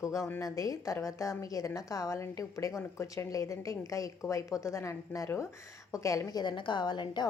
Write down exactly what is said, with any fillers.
ఎక్కువగా ఉన్నది. తర్వాత మీకు ఏదైనా కావాలంటే ఇప్పుడే కొనుక్కొచ్చండి, లేదంటే ఇంకా ఎక్కువ అయిపోతుంది అని అంటున్నారు. ఒకవేళ మీకు ఏదైనా కావాలంటే